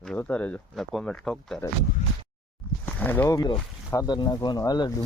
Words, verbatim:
જોતા રહેજો અને કોમેન્ટ ઠોકતા રહેજો. ખાતર નાખવાનું હાલે